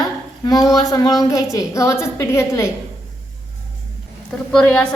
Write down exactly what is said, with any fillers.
मऊ असं मळून घ्यायचे. गव्हाचंच पीठ घेतलंय तर पुरे असं